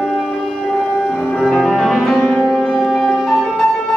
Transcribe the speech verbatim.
(no speech)